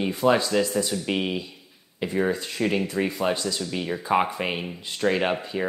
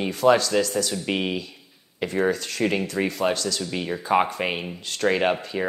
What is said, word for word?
You fletch this, this would be, if you're shooting three fletch, this would be your cock vein straight up here